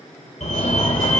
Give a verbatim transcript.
(no speech)